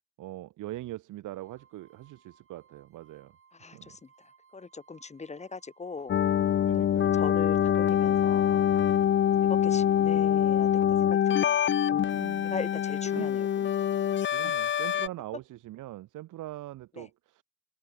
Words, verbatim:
어 "여행이었습니다."라고 하실 거 하실 수 있을 것 같아요. 맞아요. 아 어. 좋습니다. 그거를 쪼끔 준비를 해 가지고 그 저를 다독이면서 즐겁게 시 보내야 되겠다 생각이 드네요. 제가 일단 제일 중요한 에요 보니까. 그럼요. 샌프란 아웃이시면 샌프란에 또 네.